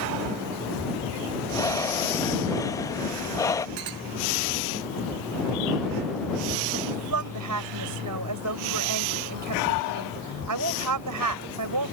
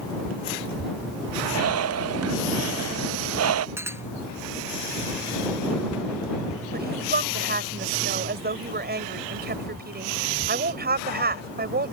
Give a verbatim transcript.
He rubbed the hat in the snow as though he were angry and kept repeating, "I won't have the hat. I won't